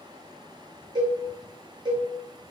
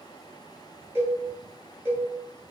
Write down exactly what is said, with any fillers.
(no speech)